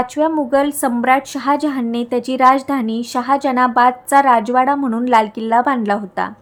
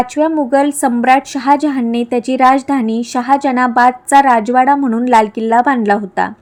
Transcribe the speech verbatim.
पाचव्या मुघल सम्राट शहाजहानने त्याची राजधानी शहाजनाबादचा राजवाडा म्हणून लाल किल्ला बांधला होता.